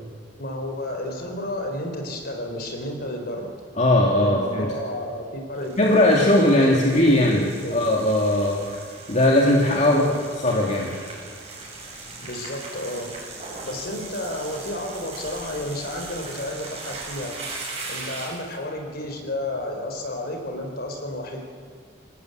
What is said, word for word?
ما هو الخبرة إن أنت تشتغل مش إن أنت تتدرب. اه اه فهمت. في فرق كبير خبرة بين شغل يعني سي في يعني اه اه ده لازم تحققه وانت بتتخرج يعني. بالظبط اه. بس أنت هو في عقبة بصراحة هي مش عندي، أنا كنت عايز أبحث فيها. أنت عندك حوار الجيش ده هيأثر عليك ولا أنت أصلا وحيد؟